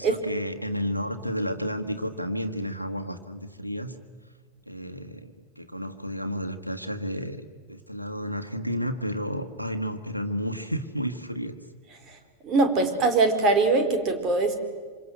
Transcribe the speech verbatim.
Es, porque en el norte del Atlántico también tienes aguas bastante frías, eh, que conozco, digamos, de las playas de, de este lado de la Argentina, pero, ay no, eran muy, muy frías. no, pues hacia el Caribe, ¿qué te puedo decir?